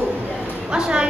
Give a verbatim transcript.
我想